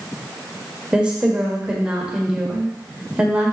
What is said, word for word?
This the girl could not endure, and laughing